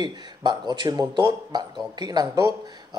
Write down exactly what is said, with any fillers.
bạn có chuyên môn tốt, bạn có kỹ năng tốt,